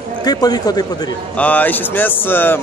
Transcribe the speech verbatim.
Kaip pavyko tai padaryti? A, iš esmės